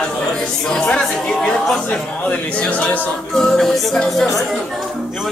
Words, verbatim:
Espérate, viene el postre. Oh, delicioso eso.